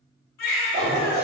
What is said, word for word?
(no speech)